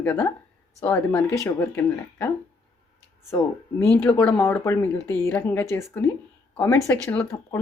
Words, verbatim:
కదా, సో అది మనకి షుగర్ కింద లెక్క. సో మీ ఇంట్లో కూడా మామిడి పళ్ళు మిగిలితే ఈ రకంగా చేసుకుని కామెంట్ సెక్షన్లో తప్పకుండా